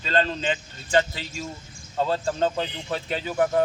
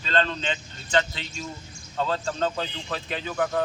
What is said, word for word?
પેલાનું net recharge થઈ ગયું. હવે તમને કોઈ દુઃખ હોય કહેજો કાકા.